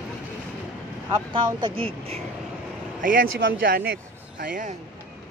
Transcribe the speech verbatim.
Uptown Taguig. Ayan si Ma'am Janet. Ayan.